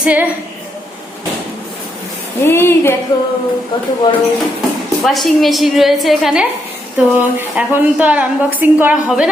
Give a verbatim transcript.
এই দেখো কত বড় ওয়াশিং মেশিন রয়েছে এখানে। তো এখন তো আর আনবক্সিং করা হবে না।